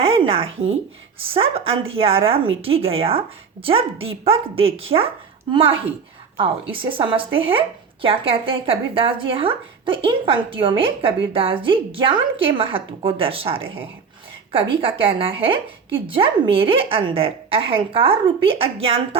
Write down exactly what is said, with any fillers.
है नाही, सब अंधियारा मिटी गया, जब दीपक देखिया माही। आओ इसे समझते हैं, क्या कहते हैं कबीरदास जी यहाँ। तो इन पंक्तियों में कबीरदास जी ज्ञान के महत्व को दर्शा रहे हैं। कवि का कहना है कि जब मेरे अंदर अहंकार रूपी अज्ञानता